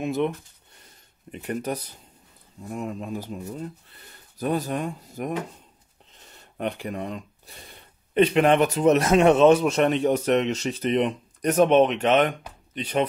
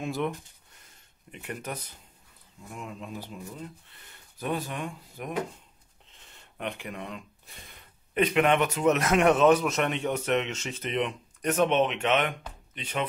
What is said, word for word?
und so. Ihr kennt das. Wir machen das mal so. So, so, so. Ach, keine Ahnung. Ich bin einfach zu lange raus wahrscheinlich aus der Geschichte hier. Ist aber auch egal. Ich hoffe,